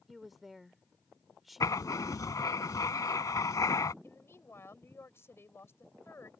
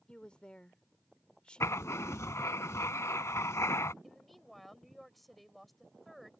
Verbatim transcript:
He was there. She... In the meanwhile, New York City lost a third